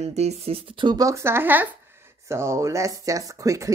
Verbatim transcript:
This is the toolbox I have. So let's just quickly